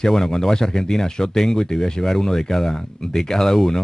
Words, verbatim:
Decía, bueno, cuando vaya a Argentina yo tengo y te voy a llevar uno de cada, de cada uno.